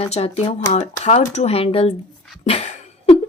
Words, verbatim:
चाहती हूँ how to handle